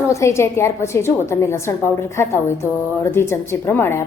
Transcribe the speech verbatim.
થઈ જાય ત્યાર પછી જુઓ તમે લસણ પાવડર ખાતા હોય તો અડધી ચમચી પ્રમાણે